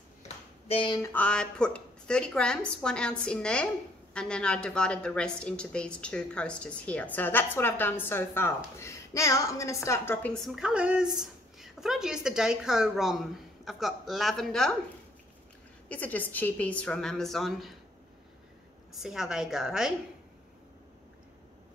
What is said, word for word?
Then I put thirty grams, one ounce in there, and then I divided the rest into these two coasters here. So that's what I've done so far. Now I'm going to start dropping some colours. I thought I'd use the Deco Rom. I've got lavender. These are just cheapies from Amazon. See how they go, hey?